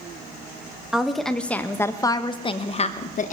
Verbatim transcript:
All he could understand was that a far worse thing had happened, that